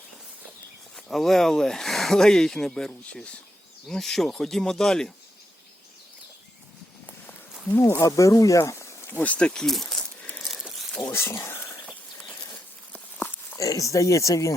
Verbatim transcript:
Але, але, але я їх не беру щось. Ну що, ходімо далі. Ну, а беру я ось такі. Ось. Здається, він